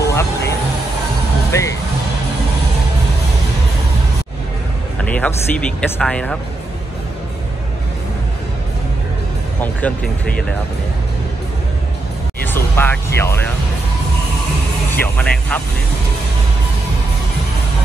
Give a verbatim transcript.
ครับนี่คูเป้อันนี้ครับ Civic เอส ไอ นะครับห้องเครื่องคลีนๆเลยครับอันนี้มีสูป้าเขียวเลยครับเขียวแมลงทับนี่